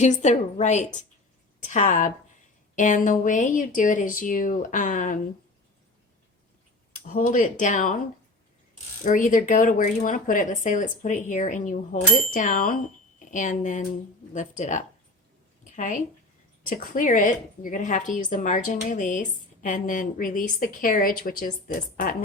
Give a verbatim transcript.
use the right tab. And the way you do it is you um, hold it down, or either go to where you want to put it. Let's say let's put it here, and you hold it down and then lift it up. Okay? To clear it, you're going to have to use the margin release, and then release the carriage, which is this button